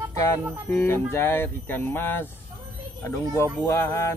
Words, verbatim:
Ikan, ikan jair, ikan mas, ada buah-buahan.